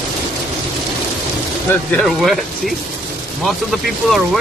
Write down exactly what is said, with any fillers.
They're wet. See, most of the people are wet.